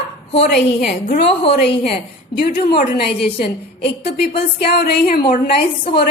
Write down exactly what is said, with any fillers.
हो रही हैं, ग्रो हो रही हैं ड्यू टू मॉडर्नाइजेशन। एक तो पीपल्स क्या हो रही हैं, मॉडर्नाइज हो रहे